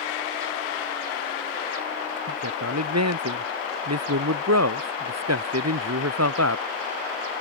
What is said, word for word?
He kept on advancing. Miss Winwood rose, disgusted, and drew herself up.